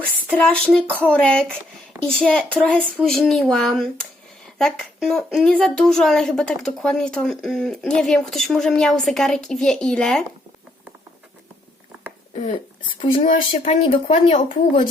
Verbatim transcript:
straszny korek i się trochę spóźniłam. Tak, no nie za dużo, ale chyba tak dokładnie to mm, nie wiem. Ktoś może miał zegarek i wie ile. Yy, spóźniła się pani dokładnie o pół godziny.